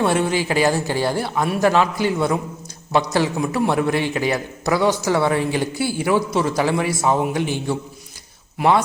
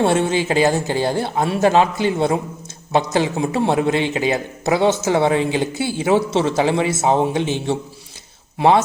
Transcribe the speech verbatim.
மறுபிறவி கிடையாதுன்னு கிடையாது. அந்த நாட்களில் வரும் பக்தர்களுக்கு மட்டும் மறுபிறவி கிடையாது. பிரதோஷத்தில் வரவங்களுக்கு இருபத்தொரு தலைமுறை சாபங்கள் நீங்கும். மாச